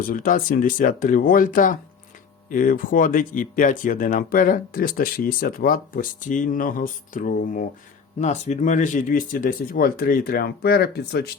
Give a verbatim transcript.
Результат сімдесят три вольта входить і п'ять цілих одна ампера, триста шістдесят ватт постійного струму. У нас від мережі двісті десять вольт, три цілих три ампера, п'ятсот